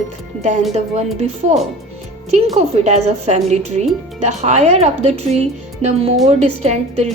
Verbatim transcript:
than the one before. Think of it as a family tree. The higher up the tree, the more distant the